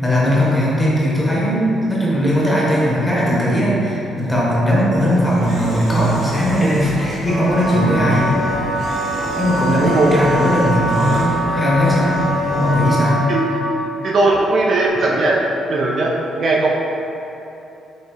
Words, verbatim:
Là mình không ngại tiền thì tôi thấy nói chung là liên quan tới i tê mình khá là tự kỷ á, mình toàn mình đóng cửa đến phòng rồi mình có từ sáng đến đêm chứ không có nói chuyện với ai. Nó cũng là cái môi trường của mình. Em thấy sao? Ông nghĩ sao? Thì, thì tôi cũng nghĩ thế, chẳng nhẽ bây giờ nhá, nghe không